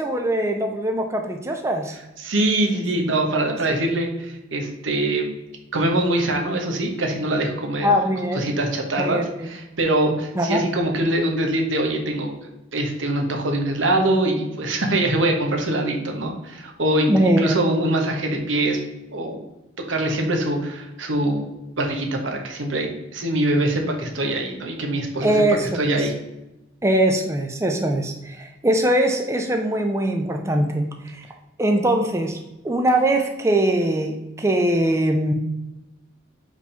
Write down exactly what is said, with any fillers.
Se vuelve, nos volvemos caprichosas. Sí, sí, sí, no, para, para decirle, este, comemos muy sano, eso sí, casi no la dejo Ah, comer muy bien, cositas muy chatarras, bien, muy bien. pero sí así Ajá. como que un, de- un desliz de, oye, tengo este, un antojo de un helado y pues ahí voy a comprar su heladito, ¿no? O in- Muy bien. incluso un masaje de pies o tocarle siempre su, su barriguita para que siempre si mi bebé sepa que estoy ahí, ¿no? Y que mi esposa sepa que Eso estoy ahí. es. Eso es, eso es. Eso es, eso es muy, muy importante. Entonces, una vez que, que